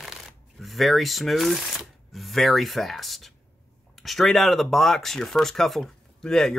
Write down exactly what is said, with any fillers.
Very smooth, very fast. Straight out of the box, your first couple, yeah, your